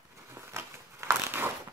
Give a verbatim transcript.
(no speech)